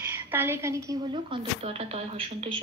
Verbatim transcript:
তাহলে এখানে কি হলো? কন্দক দটা তয় হসন্ত